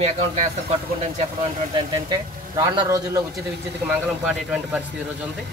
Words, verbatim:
మీ అకౌంట్లో వేస్తాం కట్టుకోండి అని చెప్పడం అంటే రానున్న రోజుల్లో ఉచిత విద్యుత్కి మంగళం పాడేటువంటి పరిస్థితి ఈ రోజు ఉంది.